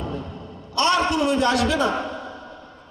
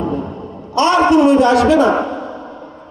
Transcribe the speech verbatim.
আর কোনো নবী আসবে না।